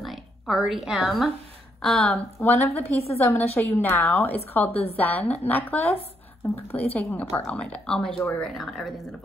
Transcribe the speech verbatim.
I already am. Um, one of the pieces I'm going to show you now is called the Zen necklace. I'm completely taking apart all my all my jewelry right now and everything's gonna